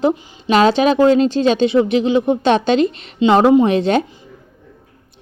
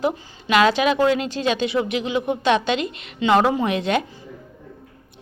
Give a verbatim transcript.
তো নাড়াচাড়া করে নিচ্ছি যাতে সবজিগুলো খুব তাড়াতাড়ি নরম হয়ে যায়।